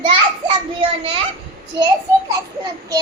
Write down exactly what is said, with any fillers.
That's a beauty. Jesse